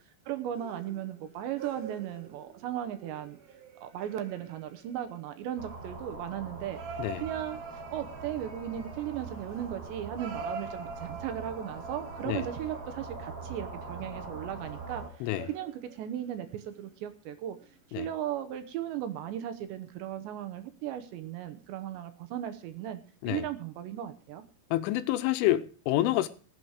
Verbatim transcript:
그런 거나 아니면은 뭐 말도 안 되는 뭐 상황에 대한 어 말도 안 되는 단어를 쓴다거나 이런 적들도 많았는데 네. 그냥 '어 네. 외국인인데 틀리면서 배우는 거지.' 하는 마음을 좀 장착을 하고 나서 그러면서 네. 실력도 사실 같이 이렇게 병행해서 올라가니까 네. 그냥 그게 재미있는 에피소드로 기억되고 네. 실력을 키우는 것만이 사실은 그런 상황을 회피할 수 있는 그런 상황을 벗어날 수 있는 네. 유일한 방법인 것 같아요. 아 근데 또 사실 언어가 스